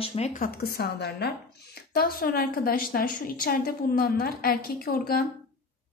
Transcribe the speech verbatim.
çalışmaya katkı sağlarlar. Daha sonra arkadaşlar şu içeride bulunanlar erkek organ,